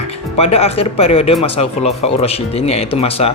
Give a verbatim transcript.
Pada akhir periode masa Khulafaur Rasyidin, yaitu masa